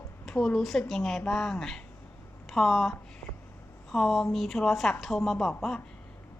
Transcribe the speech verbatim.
ภูรู้สึกยังไงบ้างอะพอพอมีโทรศัพท์โทรมาบอกว่า